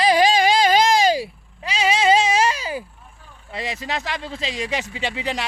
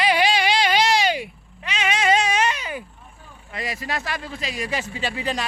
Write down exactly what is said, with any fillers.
Hey, hey, hey, hey! Hey, hey, hey! Ay, sinasabi ko sa inyo guys, bida-bida na